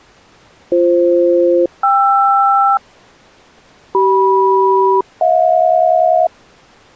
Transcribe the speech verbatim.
(no speech)